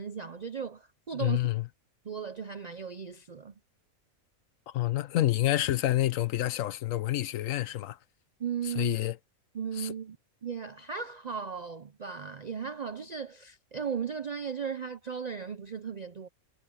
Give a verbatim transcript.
分享，我觉得这种互动性嗯，多了就还蛮有意思的。哦，那那你应该是在那种比较小型的文理学院是吗？所嗯以，所嗯，也还好吧，也还好，就是，呃，我们这个专业就是他招的人不是特别多。